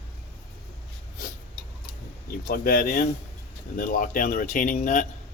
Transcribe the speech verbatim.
You plug that in and then lock down the retaining nut.